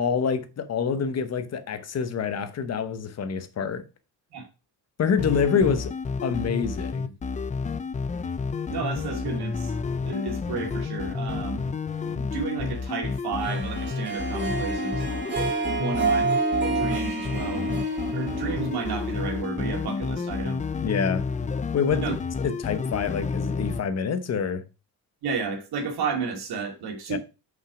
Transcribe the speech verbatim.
all like the, all of them give like the X's right after. That was the funniest part. Yeah. But her delivery was amazing. No, that's that's good. It's it's brave for sure. Um, doing like a type five, like a stand-up commonplace is one of my dreams as well. Or dreams might not be the right word, but yeah, bucket list item. Yeah. Wait, what no. the, the type five? Like, is it five minutes or? Yeah, yeah, it's like a five-minute set, like. Yeah.